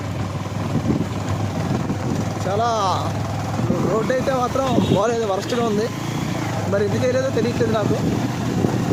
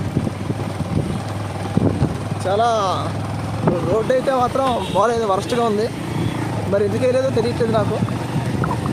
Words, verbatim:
చాలా రోడ్డు అయితే మాత్రం బాగాలేదు, వరస్ట్గా ఉంది. మరి ఎందుకు వేయలేదో తెలియట్లేదు నాకు.